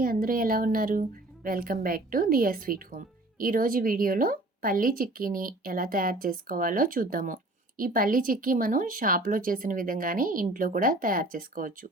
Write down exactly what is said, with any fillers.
అందరూ ఎలా ఉన్నారు? Welcome back to Diya sweet home. ఈరోజు వీడియోలో పల్లీ చిక్కీని ఎలా తయారు చేసుకోవాలో చూద్దాము. ఈ పల్లీ చిక్కీ మనం షాప్లో చేసిన విధంగానే ఇంట్లో కూడా తయారు చేసుకోవచ్చు.